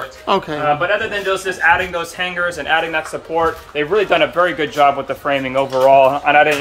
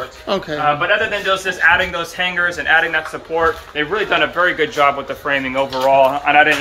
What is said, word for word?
Okay. Uh, but other than just, just adding those hangers and adding that support, they've really done a very good job with the framing overall. And I didn't